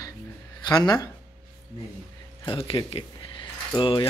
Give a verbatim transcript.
खाना नहीं। Okay okay तो